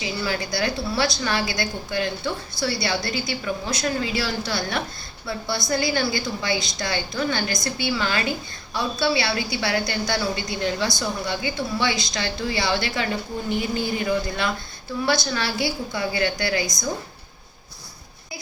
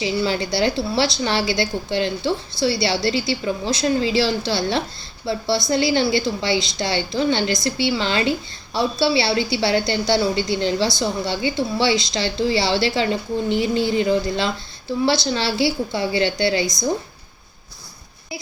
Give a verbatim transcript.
Change ಮಾಡಿದ್ದಾರೆ. ತುಂಬ ಚೆನ್ನಾಗಿದೆ ಕುಕ್ಕರ್ ಅಂತೂ. ಸೊ ಇದು ಯಾವುದೇ ರೀತಿ ಪ್ರಮೋಷನ್ ವಿಡಿಯೋ ಅಂತೂ ಅಲ್ಲ, ಬಟ್ ಪರ್ಸ್ನಲಿ ನನಗೆ ತುಂಬ ಇಷ್ಟ ಆಯಿತು. ನಾನು ರೆಸಿಪಿ ಮಾಡಿ ಔಟ್ಕಮ್ ಯಾವ ರೀತಿ ಬರುತ್ತೆ ಅಂತ ನೋಡಿದ್ದೀನಿ ಅಲ್ವಾ, ಸೊ ಹಾಗಾಗಿ ತುಂಬ ಇಷ್ಟ ಆಯಿತು. ಯಾವುದೇ ಕಾರಣಕ್ಕೂ ನೀರು ನೀರು ಇರೋದಿಲ್ಲ, ತುಂಬ ಚೆನ್ನಾಗಿ ಕುಕ್ ಆಗಿರುತ್ತೆ ರೈಸು.